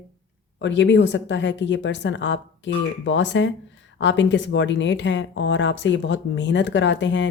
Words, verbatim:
और ये भी हो सकता है कि ये पर्सन आपके बॉस हैं, आप इनके सबॉर्डिनेट हैं और आपसे ये बहुत मेहनत कराते हैं।